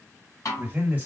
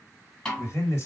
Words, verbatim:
Within this